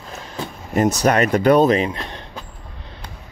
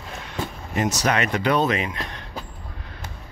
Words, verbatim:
inside the building.